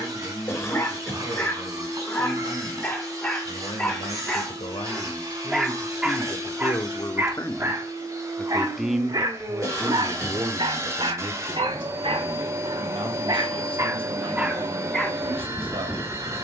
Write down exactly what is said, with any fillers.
All right, now to take the line and slow the speed that the tails were returning, as they deemed what was a warning of a mission. The mountains descended now in a steep slope,